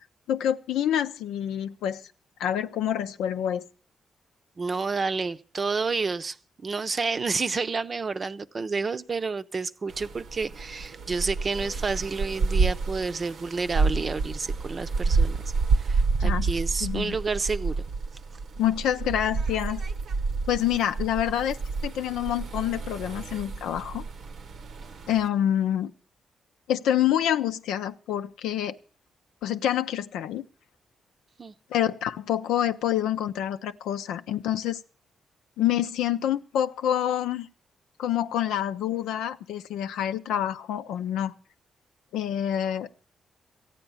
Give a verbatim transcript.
¿Tú qué opinas? Y pues a ver cómo resuelvo esto. No, dale, todo oídos. No sé si soy la mejor dando consejos, pero te escucho porque yo sé que no es fácil hoy en día poder ser vulnerable y abrirse con las personas. Aquí Así. es un lugar seguro. Muchas gracias. Pues mira, la verdad es que estoy teniendo un montón de problemas en mi trabajo. Em, Estoy muy angustiada porque, o sea, ya no quiero estar ahí, Mm. pero tampoco he podido encontrar otra cosa. Entonces, me siento un poco como con la duda de si dejar el trabajo o no. Eh,